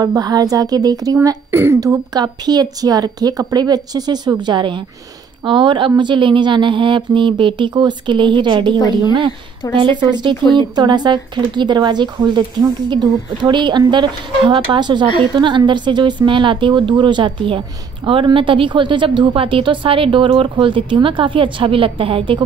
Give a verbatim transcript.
और बाहर जाके देख रही हूँ मैं धूप काफ़ी अच्छी आ रखी है, कपड़े भी अच्छे से सूख जा रहे हैं। और अब मुझे लेने जाना है अपनी बेटी को, उसके लिए ही रेडी हो रही हूँ मैं। पहले सोच रही थी थोड़ा सा खिड़की दरवाजे खोल देती हूँ, क्योंकि धूप थोड़ी अंदर हवा पास हो जाती है तो ना अंदर से जो स्मेल आती है वो दूर हो जाती है। और मैं तभी खोलती हूँ जब धूप आती है, तो सारे डोर वोर खोल देती हूँ मैं, काफ़ी अच्छा भी लगता है। देखो